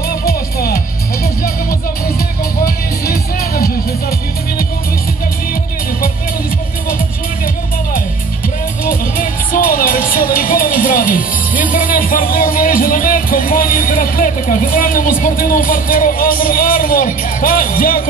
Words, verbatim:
Також дякуємо за призни компанії «Swiss Energy», швейцарські вітаміни комплексі для всієї родини, партнеру зі спортивного харчування «Herbalife», бренду «Rexona», «Rexona» ніколи не зрадить, інтернет-партнер мережі «Намет», компанії «Інтератлетика», генеральному спортивному партнеру «Under Armour» та дякую.